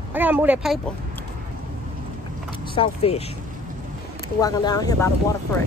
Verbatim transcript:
I gotta move that paper. Saltfish. We're walking down here by the waterfront.